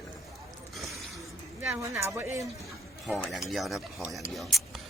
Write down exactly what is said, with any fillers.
ย่างหัวหนาวบ่เอ็มห่ออย่างเดียวนะครับห่ออย่างเดียว